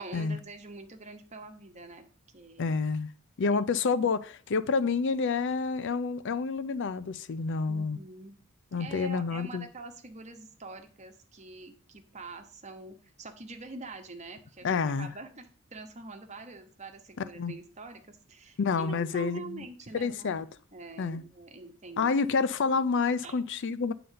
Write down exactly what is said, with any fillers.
um É, desejo muito grande pela vida, né? Porque é. E é uma pessoa boa. Eu, para mim, ele é, é um, é um iluminado, assim, não, uhum. não tenho a É, é menor uma dúvida. daquelas figuras históricas que, que passam, só que de verdade, né? Porque a gente É, acaba transformando várias, várias figuras em históricas que não, não mas são ele é realmente, né? Não, diferenciado. é, É. ele tem. Ah, eu quero falar mais contigo,